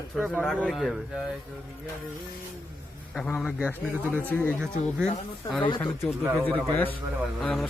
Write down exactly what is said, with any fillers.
এখন আমরা গ্যাস নিতে চলেছি। এই হচ্ছে ওভেন আর এখানে চোদ্দ কেজির গ্যাস আর আমরা